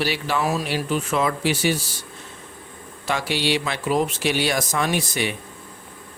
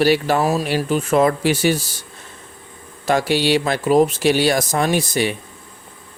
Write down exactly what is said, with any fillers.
break down into short pieces ताकि ये microbes के लिए आसानी से